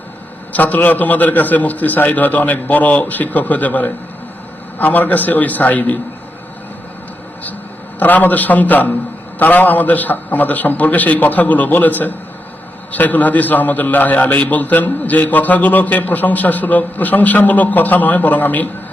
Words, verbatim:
ছাত্ররা তোমাদের কাছে মুফতি সাঈদ হয়তো অনেক বড় শিক্ষক হতে পারে, আমার কাছে ওই সাঈদই। তারা আমাদের সন্তান, তারাও আমাদের আমাদের সম্পর্কে সেই কথাগুলো বলেছে। শাইখুল হাদিস রহমতুল্লাহ আলাইহি বলতেন যে এই কথাগুলোকে প্রশংসা প্রশংসামূলক কথা নয়, বরং আমি